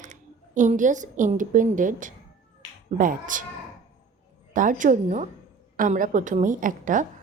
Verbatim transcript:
India's independent batch. তার জন্য আমরা প্রথমেই একটা